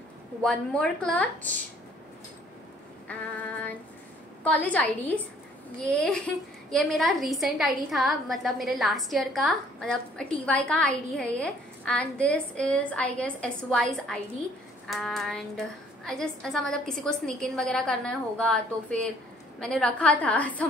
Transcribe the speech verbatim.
one more clutch and college I Ds. ये ये मेरा recent I D था, मतलब मेरे last year का, मतलब T Y का I D है ये, and this is I guess S Y's I D and I just ऐसा मतलब किसी को sneak in वगैरह करना होगा तो फिर मैंने रखा था,